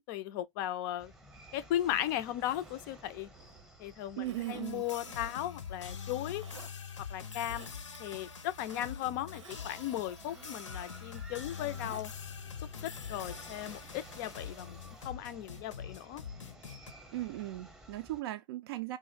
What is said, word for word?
Tùy thuộc vào, ờ, cái khuyến mãi ngày hôm đó của siêu thị. Thì thường mình hay mua táo hoặc là chuối hoặc là cam, thì rất là nhanh thôi, món này chỉ khoảng mười phút mình, ờ, chiên trứng với rau, xúc xích rồi thêm một ít gia vị và mình cũng không ăn nhiều gia vị nữa. Ừm, ừm, nói chung là, ưm, thành ra